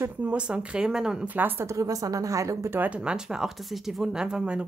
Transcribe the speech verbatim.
schütten muss und cremen und ein Pflaster drüber, sondern Heilung bedeutet manchmal auch, dass ich die Wunden einfach mal in